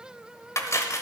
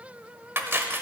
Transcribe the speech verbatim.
(no speech)